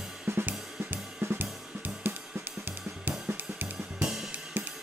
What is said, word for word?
(no speech)